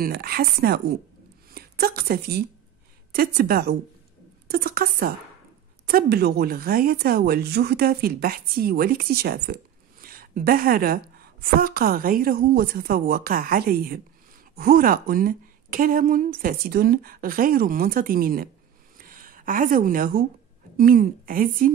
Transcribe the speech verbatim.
حسناء. تقتفي، تتبع، تتقصى، تبلغ الغاية والجهد في البحث والاكتشاف. بهر، فاق غيره وتفوق عليه. هراء، كلام فاسد غير منتظم. عزوناه، من عز